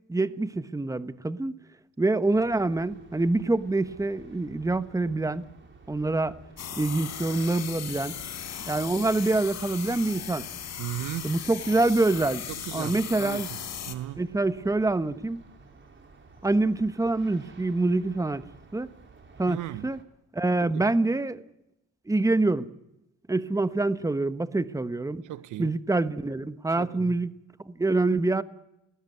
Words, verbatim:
yetmiş yaşında bir kadın ve ona rağmen hani birçok deyişle cevap verebilen, onlara ilginç yorumları bulabilen, yani onlarla bir arada kalabilen bir insan. Hı hı. Bu çok güzel bir özellik. Ama mesela, hı hı. mesela şöyle anlatayım. Annem Türk sanat müziği, müzik sanatçısı, sanatçısı. Ee, ben de ilgileniyorum. Enstrüman falan çalıyorum, bateri çalıyorum. Çok iyi. Müzikler dinlerim. Hayatım müzik çok önemli bir yer.